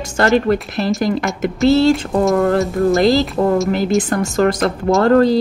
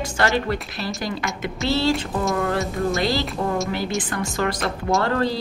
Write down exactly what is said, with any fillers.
Started with painting at the beach or the lake or maybe some source of watery